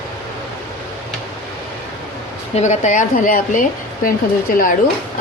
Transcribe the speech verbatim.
हे बघा तयार झाले आपले पेंड खजूरचे लाडू.